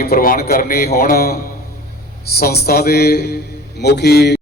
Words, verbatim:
ਪ੍ਰਵਾਨ ਕਰਨੀ। ਹੁਣ ਸੰਸਥਾ ਦੇ ਮੁਖੀ